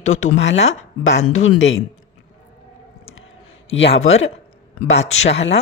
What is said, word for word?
तो तुम्हाला बांधून देईन. यावर बादशहाला